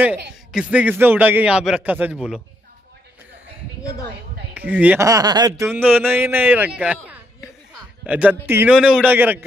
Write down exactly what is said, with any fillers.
किसने किसने उठा के यहाँ पे रखा, सच बोलो। ये दो। यहाँ तुम दोनों ही नहीं रखा। अच्छा तीनों ने उठा के रखा।